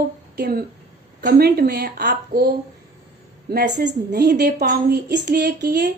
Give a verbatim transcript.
कि कमेंट में आपको मैसेज नहीं दे पाऊंगी, इसलिए कि ये